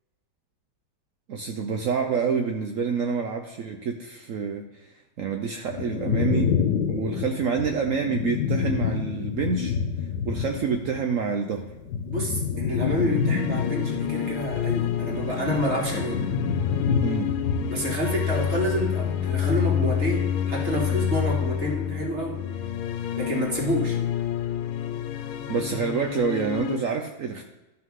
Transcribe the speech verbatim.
بس تبقى صعبة قوي بالنسبة لي ان انا ما العبش كتف، آه، يعني ما اديش حق الامامي والخلفي، مع ان الامامي بيتحن مع البنش والخلفي بيتحن مع الظهر. بص، ان الامامي بيتحد مع البنش دي كده كده، ايوه انا ببقى انا ما بلعبش امامي. مم. بس الخلفي بتاع الابطال لازم تدخله مجموعتين، حتى لو في الاسبوع مجموعتين حلو قوي، لكن ما تسيبوش. بس خلي بالك، لو يعني لو انت مش عارف